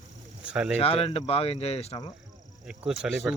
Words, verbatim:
చలి చాలా అంటే బాగా ఎంజాయ్ చేసినాము. ఎక్కువ చలి